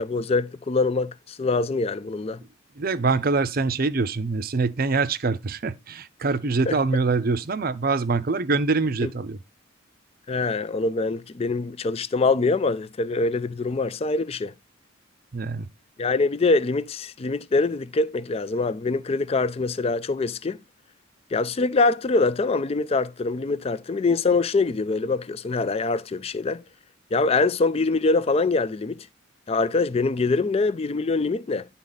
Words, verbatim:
Bu özellikle kullanılması lazım yani bunun da. Bir de bankalar sen şey diyorsun, e, sinekten yağ çıkartır. Kart ücreti almıyorlar diyorsun ama bazı bankalar gönderim ücreti alıyor. He, onu ben benim çalıştığım almıyor ama tabii öyle de bir durum varsa ayrı bir şey. Yani Yani bir de limit limitlere de dikkat etmek lazım abi. Benim kredi kartı mesela çok eski. Ya sürekli arttırıyorlar, tamam mı? Limit arttırım, limit arttırım. Bir de insan hoşuna gidiyor, böyle bakıyorsun her ay artıyor bir şeyler. Ya en son bir milyona falan geldi limit. Ya arkadaş, benim gelirim ne? Bir milyon limit ne?